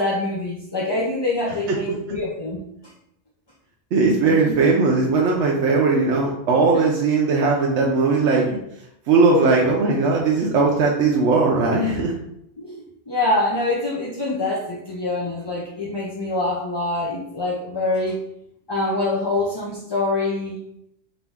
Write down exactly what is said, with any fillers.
bad movies. Like, I think they have like made three of them. It's very famous. It's one of my favorite. You know, all the scenes they have in that movie is like full of like, oh my god, this is outside this world, right? Yeah, no, it's it's fantastic to be honest. Like, it makes me laugh a lot. It's like a very uh, well wholesome story.